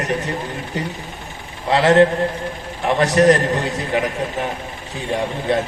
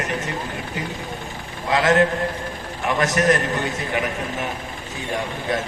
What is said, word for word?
വീട്ടിൽ വളരെ അവശത അനുഭവിച്ച് കിടക്കുന്ന ശ്രീ രാഹുൽ ഗാന്ധി